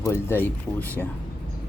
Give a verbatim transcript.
Gold eye po siya.